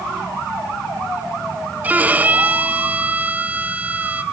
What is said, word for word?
(no speech)